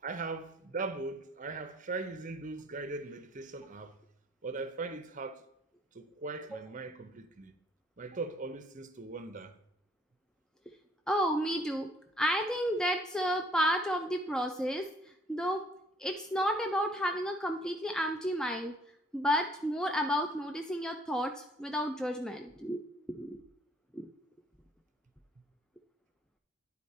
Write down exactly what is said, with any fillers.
I have dabbled, I have tried using those guided meditation app, but I find it hard to quiet my mind completely. My thought always seems to wander. Oh, me too. I think that's a part of the process, though it's not about having a completely empty mind, but more about noticing your thoughts without judgment.